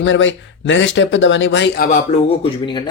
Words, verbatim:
मेरे भाई next step पे दबाने भाई अब आप लोगों को कुछ भी नहीं करना।